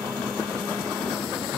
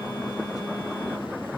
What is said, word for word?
(no speech)